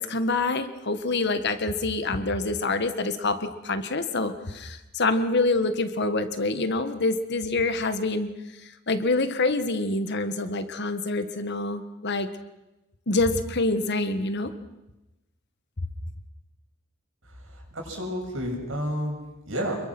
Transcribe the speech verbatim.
come by. Hopefully, like I can see um, there's this artist that is called Pink Puntress. So so I'm really looking forward to it. You know, this this year has been like really crazy in terms of like concerts and all, like just pretty insane, you know. Absolutely. Um, yeah.